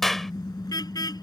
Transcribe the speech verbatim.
(no speech)